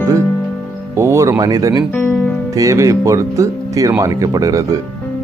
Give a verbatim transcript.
ஒவ்வொரு மனிதனின் தேவையை பொறுத்து தீர்மானிக்கப்படுகிறது.